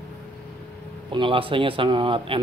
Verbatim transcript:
Pengelasannya sangat enak.